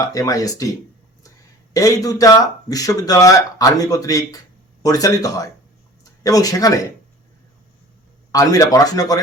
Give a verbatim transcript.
M I S T, এই দুইটা বিশ্ববিদ্যালয় আর্মি কর্তৃক পরিচালিত হয় এবং সেখানে আর্মিরা পড়াশোনা করে।